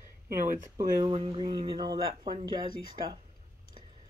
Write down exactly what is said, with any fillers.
you know, it's blue and green and all that fun jazzy stuff.